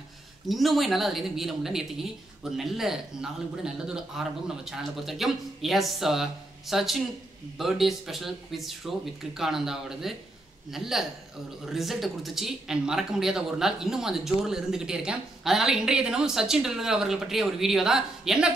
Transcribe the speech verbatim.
இன்னமும் என்னால் அதுலேருந்து மீள முடியல. நேற்றுக்கு ஒரு நல்ல நாலு கூட நல்லதொரு ஆரம்பம் நம்ம சேனலை பொறுத்த வரைக்கும். S Sachin birthday special quiz show with கிரிக்கானந்தாவோடது நல்ல ஒரு ரிசல்ட்டை கொடுத்துச்சு அண்ட் மறக்க முடியாத ஒரு நாள். இன்னும் அந்த ஜோரில் இருந்துக்கிட்டே இருக்கேன். அதனால் இன்றைய தினமும் சச்சின் டெண்டுல்கர் அவர்கள் பற்றிய ஒரு வீடியோ தான். என்ன